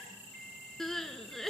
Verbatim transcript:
(no speech)